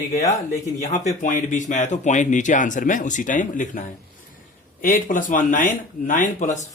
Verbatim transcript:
गया, लेकिन यहाँ पे पॉइंट बीच में आया तो पॉइंट नीचे आंसर में उसी टाइम लिखना है। Eight plus one nine, nine plus